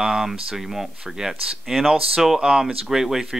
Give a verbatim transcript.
um, so you won't forget. And also um, it's a great way for you